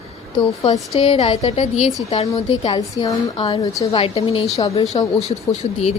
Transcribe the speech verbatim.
তো ফার্স্টে রায়তাটা দিয়েছি, তার মধ্যে ক্যালসিয়াম আর হচ্ছে ভাইটামিন এই সবের সব ওষুধ ফষুধ দিয়ে